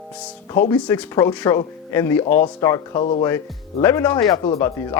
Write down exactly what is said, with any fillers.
Kobe six Pro Tro in the All-Star colorway. Let me know how y'all feel about these.